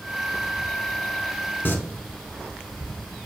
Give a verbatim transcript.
(no speech)